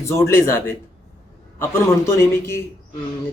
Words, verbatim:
जोडले जावेत. आपण म्हणतो नेहमी की